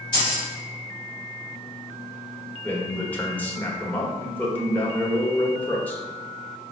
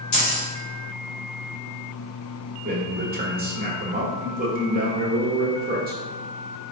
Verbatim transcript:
Then the turns snap them up and flip them down their little red throats.